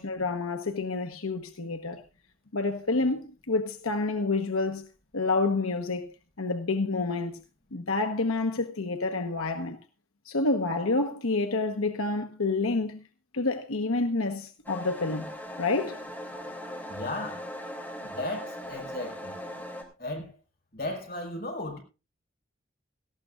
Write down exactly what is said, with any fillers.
drama sitting in a huge theater, but a film with stunning visuals, loud music, and the big moments that demands a theater environment. So the value of theaters become linked to the eventness of the film, right? Yeah, that's exactly. And that's why, you know,